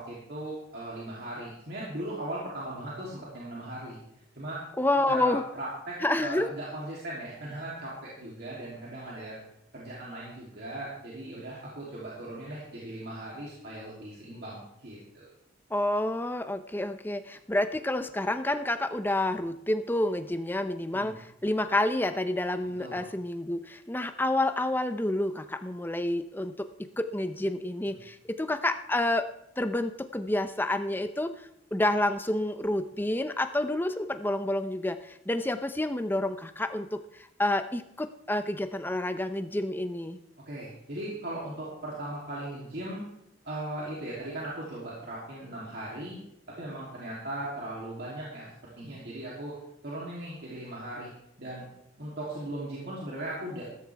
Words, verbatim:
Itu, eee, lima hari. Sebenarnya dulu awal pertama banget tuh sempet yang enam hari. Cuma secara Wow. praktek, eee, nggak konsisten ya, karena kan capek juga dan kadang ada kerjaan lain juga. Jadi ya udah aku coba turunin deh jadi lima hari supaya lebih seimbang, gitu. Oh, oke oke. Berarti kalau sekarang kan Kakak udah rutin tuh nge-gym-nya minimal Mhm. lima kali ya tadi dalam, eee, Betul. seminggu. Nah, awal-awal dulu Kakak memulai untuk ikut nge-gym ini, itu Kakak, eee, terbentuk kebiasaannya itu udah langsung rutin atau dulu sempat bolong-bolong juga? Dan siapa sih yang mendorong Kakak untuk, eee, ikut, eee, kegiatan olahraga nge-gym ini? Oke, jadi kalau untuk pertama kali nge-gym, eee, itu ya tadi kan aku coba terapin enam hari, tapi memang ternyata terlalu banyak ya sepertinya. Jadi aku turunin nih jadi lima hari dan untuk sebelum gym pun sebenarnya aku udah